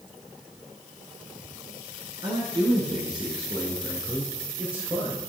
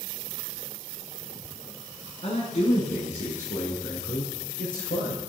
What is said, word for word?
I like doing things, he explained frankly. It's fun.